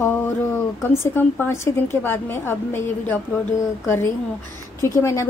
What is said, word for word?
और कम से कम पाँच छः दिन के बाद में अब मैं ये वीडियो अपलोड कर रही हूँ, क्योंकि मैंने